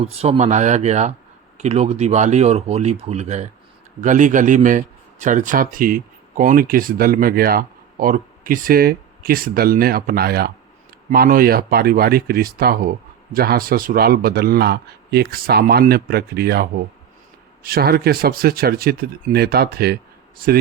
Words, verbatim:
उत्सव मनाया गया कि लोग दिवाली और होली भूल गए। गली गली में चर्चा थी कौन किस दल में गया और किसे किस दल ने अपनाया। मानो यह पारिवारिक रिश्ता हो जहां ससुराल बदलना एक सामान्य प्रक्रिया हो। शहर के सबसे चर्चित नेता थे श्री